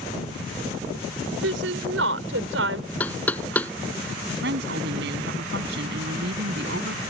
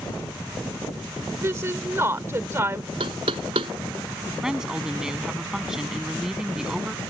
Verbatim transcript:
This is not a time. Friends old and new have a function in relieving the over